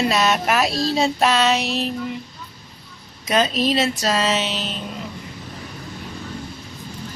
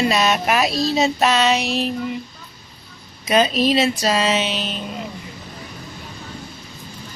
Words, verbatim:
na kainan time. Kainan time.